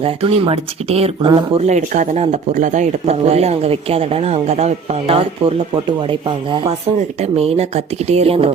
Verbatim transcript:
துணி மடிச்சுக்கிட்டே இருக்கணும். அந்த பொருளை எடுக்காதனா அந்த பொருளை தான் எடுப்பாங்க, பொருளை அங்க வைக்காதடானா அங்கதான் வைப்பாங்க. ஏதாவது பொருளை போட்டு உடைப்பாங்க. பசங்க கிட்ட மெயினா கத்திக்கிட்டே இருக்கணும்.